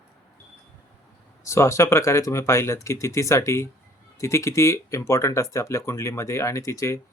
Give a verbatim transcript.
so अशा प्रकारे तुम्ही पाहिलत की तिथीसाठी तिथी किती इम्पॉर्टंट असते आपल्या कुंडलीमध्ये आणि तिचे